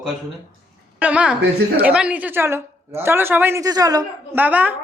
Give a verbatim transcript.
এবার নিচে চলো, চলো সবাই নিচে চলো বাবা।